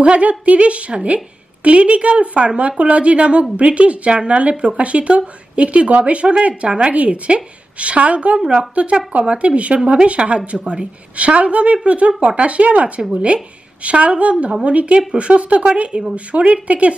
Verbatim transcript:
দু হাজার তিরিশ সালে ক্লিনিক্যাল ফার্মাকোলজি নামক ব্রিটিশ জার্নালে প্রকাশিত একটি গবেষণায় জানা গিয়েছে শালগম রক্তচাপ কমাতে ভীষণভাবে সাহায্য করে। শালগমে প্রচুর পটাশিয়াম আছে বলে শালগম ধমনীকে প্রশস্ত করে এবং শরীর থেকে